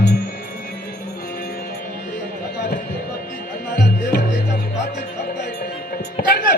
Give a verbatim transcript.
देवतेच्या मुखातील शब्द ऐकले